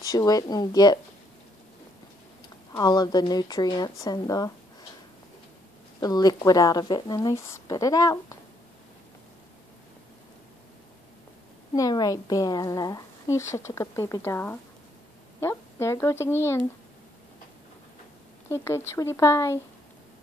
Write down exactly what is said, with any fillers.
chew it and get all of the nutrients and the, the liquid out of it, and then they spit it out. Isn't that right, Bella? You're such a good baby dog. Yep, there it goes again. You're good, sweetie pie.